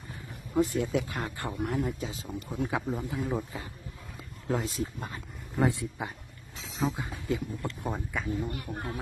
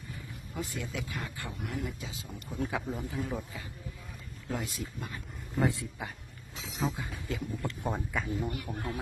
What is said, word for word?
เขาเสียแต่ค่าเข่ามานะจ๊ะสองคนกับรวมทั้งรถกะร้อยสิบบาทร้อยสิบบาทเขากะเตรียมอุปกรณ์การนอนของเขา